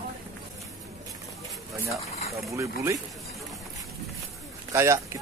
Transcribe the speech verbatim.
Banyak bule-bule kayak kita.